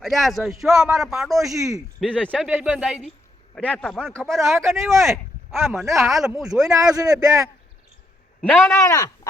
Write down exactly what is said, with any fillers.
અલ્યા જશો અમારા પાડોશી બી જશે બે બંધ આવી દી અલ્યા તમને ખબર હે કે નહીં હોય આ મને હાલ હું જોઈને આવ્યો છું ને બે ના ના ના